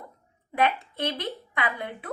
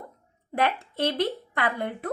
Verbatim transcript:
that A B parallel to